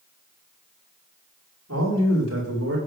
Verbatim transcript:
All knew that the Lord